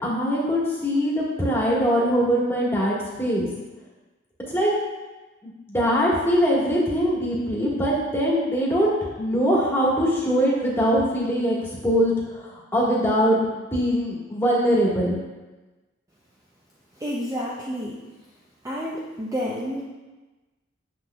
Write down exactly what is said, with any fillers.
I could see the pride all over my dad's face. It's like dad feel everything deeply, but then they don't know how to show it without feeling exposed or without being vulnerable. Exactly. And then